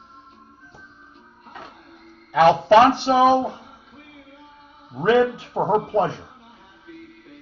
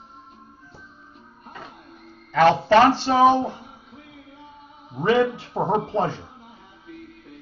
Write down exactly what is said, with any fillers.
Alfonso ribbed for her pleasure.